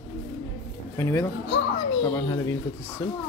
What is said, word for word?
Kan je weer nog? طبعا هذا بينفتح السلك.